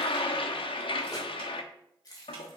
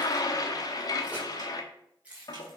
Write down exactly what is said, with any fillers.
(no speech)